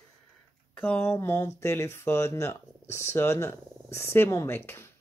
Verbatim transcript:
Quand mon téléphone sonne, c'est mon mec.